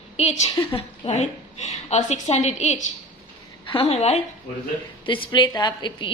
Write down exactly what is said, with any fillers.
each, right? Or six hundred each, right? What is it? To split up, if you